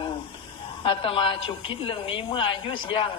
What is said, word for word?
อาตมาฉุกคิดเรื่องนี้เมื่ออายุย่าง